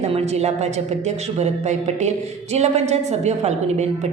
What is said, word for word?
દમણ જિલ્લા ભાજપ અધ્યક્ષ ભરતભાઈ પટેલ, જિલ્લા પંચાયત સભ્ય ફાલ્ગુનીબેન પટેલ,